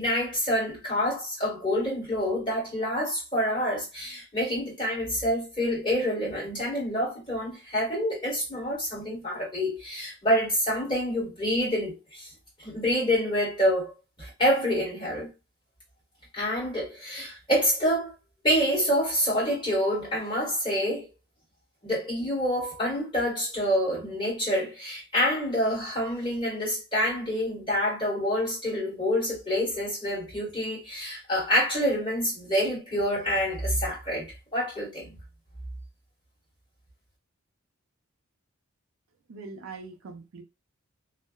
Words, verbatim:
Night sun casts a golden glow that lasts for hours, making the time itself feel irrelevant. And in Love Dawn, heaven is not something far away, but it's something you breathe in, breathe in with uh, every inhale. And it's the pace of solitude, I must say, the E U of untouched uh, nature, and the humbling understanding that the world still holds places where beauty uh, actually remains very pure and sacred. What do you think? Well, I completely